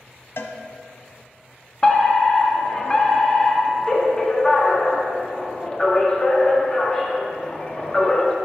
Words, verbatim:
(no speech)